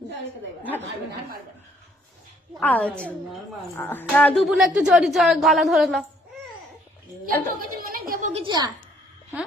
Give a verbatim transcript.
আচ্ছা হ্যাঁ দুপুরে একটু জড়ি গলা ধরে না